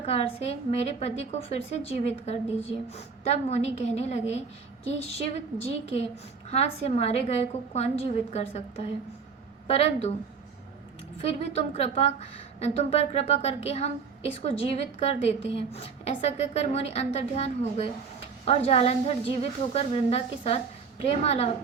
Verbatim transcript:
प्रकार से मेरे पति को फिर से जीवित कर दीजिए। तब मुनि कहने लगे कि शिव जी के हाथ से मारे गए को कौन जीवित कर सकता है, परंतु फिर भी तुम कृपा तुम पर कृपा करके हम इसको जीवित कर देते हैं। ऐसा कहकर मुनि अंतर्ध्यान हो गए और जालंधर जीवित होकर वृंदा के साथ प्रेमालाप